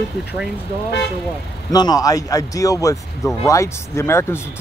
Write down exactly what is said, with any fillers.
Your trains dogs or what? No, no, I, I deal with the rights, the Americans